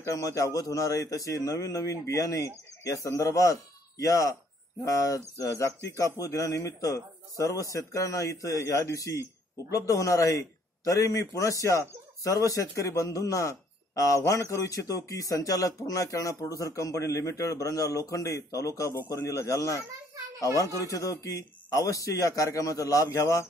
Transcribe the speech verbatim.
कार्यक्रमाचे अवगत होणार आहे। तसे नवीन नवीन बियाणे या संदर्भात या जागतिक कापूस दिनानिमित्त सर्व शेतकऱ्यांना इथं या दिवशी उपलब्ध होणार आहे। तरी मी पुनश्च सर्व शेतकरी बंधूंना आवाहन करू इच्छितो की संचालक पूर्णा किराणा producer company limited, बरंजा Lokhande, taluka Bhokardan, जिल्हा जालना, आवाहन करू इच्छितो की अवश्य या कार्यक्रमाचा लाभ घ्यावा।